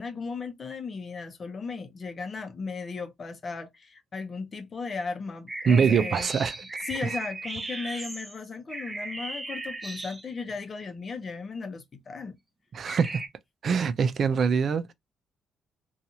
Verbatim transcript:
en algún momento de mi vida solo me llegan a medio pasar algún tipo de arma, Medio eh, pasar. sí, o sea, como que medio me rozan con un arma cortopunzante y yo ya digo, Dios mío, llévenme al hospital. Es que en realidad